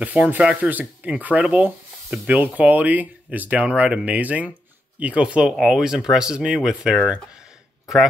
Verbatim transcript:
The form factor is incredible. The build quality is downright amazing. EcoFlow always impresses me with their craft